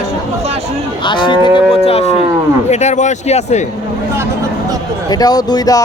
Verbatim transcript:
আশি থেকে পঁচাশি। এটার বয়স কি আছে? এটাও দুই দাঁত।